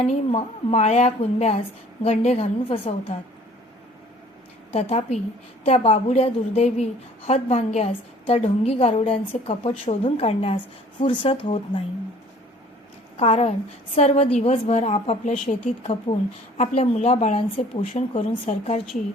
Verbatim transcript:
आणि माळ्या कुंब्यास गंडे घालून फसवतात. तथापि त्या बाबुड्या दुर्दैवी हतभाग्यास त्या ढोंगी गारुड्यांचे कपट शोधून काढण्यास फुरसत होत नाही. कारण सर्व दिवसभर आपापल्या शेतीत खपून आपल्या मुलाबाळांचे पोषण करून सरकारची